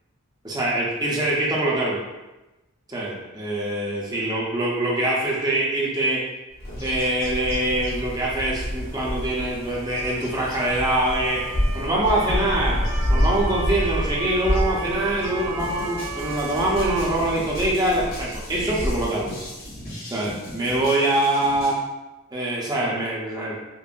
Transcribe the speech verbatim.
O sea, el irse de cita voluntario. ¿Sabes? Eh, es decir, lo, lo, lo que haces de irte, eh, de, lo que haces cuando tienes de, de, en tu franja de edad, de, pues nos vamos a cenar, nos vamos a un concierto, no sé qué, luego nos vamos a cenar, luego nos, vamos, nos la tomamos y nos vamos a la discoteca, o sea, eso es lo que lo ¿sabes? Me voy a... Eh, ¿sabes? Me, ¿sabes?